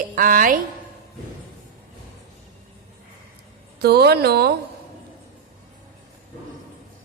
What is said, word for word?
આય તો નો